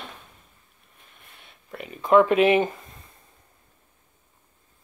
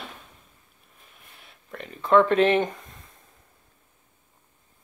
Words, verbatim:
Brand new carpeting.